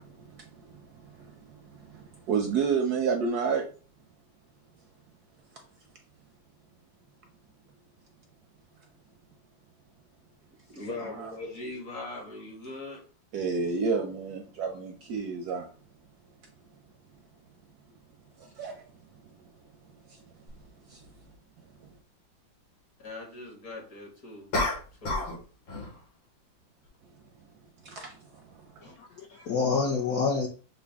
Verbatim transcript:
What's good, man? Y'all doing all right? Vibing, O G, vibing, you good? Yeah, yeah, man. Dropping the kids out. Yeah, I just got there too. So. one hundred, one hundred.